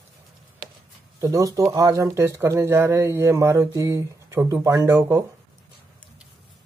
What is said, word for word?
तो दोस्तों आज हम टेस्ट करने जा रहे हैं ये मारुति छोटू पांडव को।